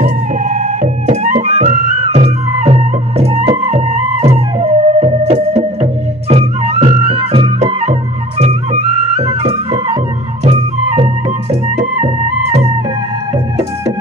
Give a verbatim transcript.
(no speech)